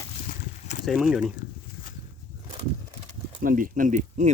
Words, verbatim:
ใส่มึงเดี๋ยวนี้นั่นดินั่นดิ